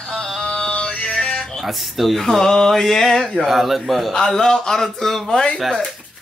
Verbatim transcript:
Oh, yeah. I stole your girl. Oh, yeah. Yo, I, look, I love auto-tune, boy. But